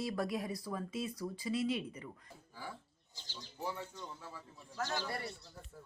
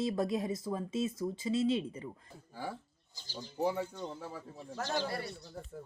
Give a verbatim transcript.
ಬಗೆಹರಿಸುವಂತೆ ಸೂಚನೆ ನೀಡಿದರು.